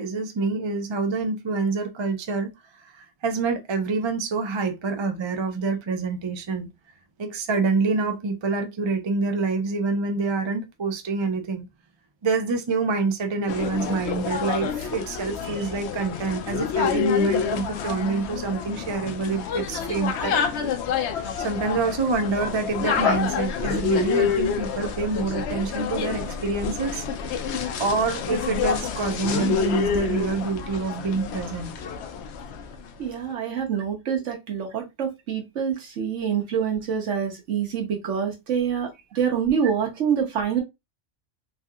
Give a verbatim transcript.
Surprises me is how the influencer culture has made everyone so hyper aware of their presentation. Like, suddenly now people are curating their lives even when they aren't posting anything. There's this new mindset in everyone's mind where life itself feels like content, as if every moment could be turned into something shareable if it's framed correctly. Sometimes I also wonder that if that mindset is really helping people pay more attention to their experiences, or if it is causing them to miss the real beauty of being present. Yeah, I have noticed that lot of people see influencers as easy because they are they are only watching the final